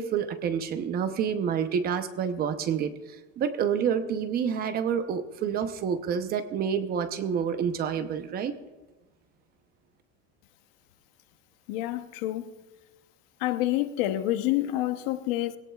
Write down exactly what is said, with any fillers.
full attention. Now we multitask while watching it. But earlier, T V had our o- full of focus that made watching more enjoyable, right? Yeah, true. I believe television also plays